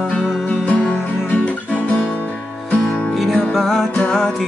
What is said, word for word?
Binabata